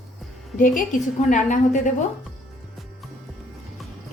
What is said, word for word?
ঢেকে কিছুক্ষণ রান্না হতে দেব।